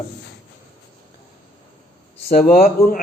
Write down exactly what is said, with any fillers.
Sawa'un